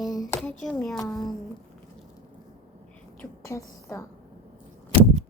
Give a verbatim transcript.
해주면 좋겠어.